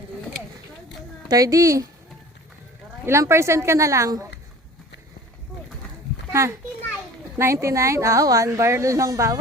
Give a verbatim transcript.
thirty. Ilang percent ka na lang? Ha? ninety-nine? Ah, one bar lang bawa.